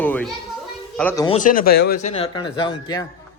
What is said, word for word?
હાલો તો હું છે ને ભાઈ હવે છે ને અટાણે જાઉં ક્યાં